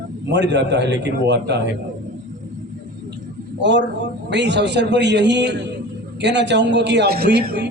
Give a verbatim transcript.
मर जाता है लेकिन वो आता है। और मैं इस अवसर पर यही कहना चाहूँगा कि आप भी